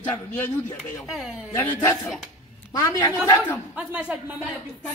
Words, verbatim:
Tell me, you dear. You're the Mammy, and the